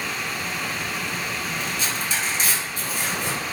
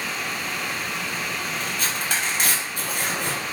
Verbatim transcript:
(no speech)